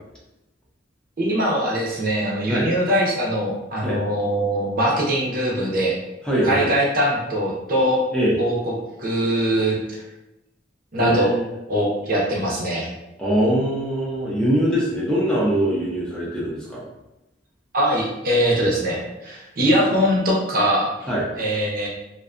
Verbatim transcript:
今はですね、あの、輸はい。入会社の、あはい。の、マーケティング部で、はいはい。海外担当とええ。広告へなどえ。をやってますね。ああ、輸入ですね。どんなものを輸入されてるんですか？はい、えーとですね、イヤホンとか、はい。えー